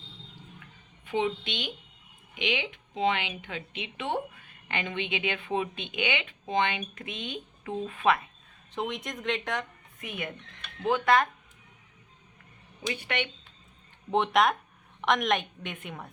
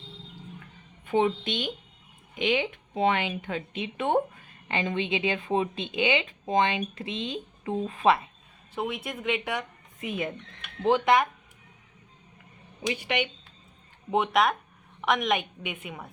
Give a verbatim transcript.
forty-eight point three two, and we get here forty-eight point three two five. So which is greater? See here, both are which type? Both are unlike decimals.